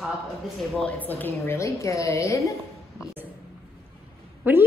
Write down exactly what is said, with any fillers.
top of the table. It's looking really good. What do you